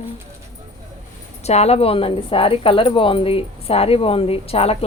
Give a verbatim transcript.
చాలా బాగుందండి శారీ, కలర్ బాగుంది, శారీ బాగుంది, చాలా